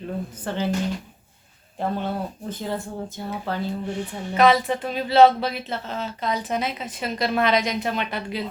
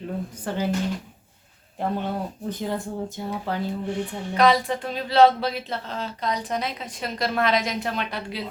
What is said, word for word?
सगळ्यांनी, त्यामुळं उशिरा सगळं चहा पाणी वगैरे चाललं. कालचा तुम्ही ब्लॉग बघितला का? कालचा नाही का, शंकर महाराजांच्या मठात गेलो